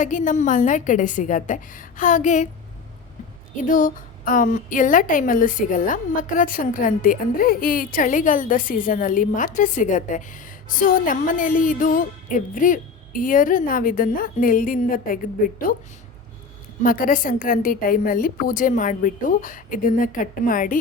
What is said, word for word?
ಹಾಗೆ ನಮ್ಮ ಮಲೆನಾಡು ಕಡೆ ಸಿಗತ್ತೆ. ಹಾಗೆ ಇದು ಎಲ್ಲ ಟೈಮಲ್ಲೂ ಸಿಗಲ್ಲ, ಮಕರ ಸಂಕ್ರಾಂತಿ ಅಂದರೆ ಈ ಚಳಿಗಾಲದ ಸೀಸನಲ್ಲಿ ಮಾತ್ರ ಸಿಗತ್ತೆ. ಸೊ ನಮ್ಮ ಮನೇಲಿ ಇದು ಎವ್ರಿ ಇಯರ್ ನಾವು ಇದನ್ನು ನೆಲದಿಂದ ತೆಗೆದುಬಿಟ್ಟು ಮಕರ ಸಂಕ್ರಾಂತಿ ಟೈಮಲ್ಲಿ ಪೂಜೆ ಮಾಡಿಬಿಟ್ಟು ಇದನ್ನು ಕಟ್ ಮಾಡಿ